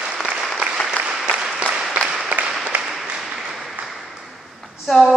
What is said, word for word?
So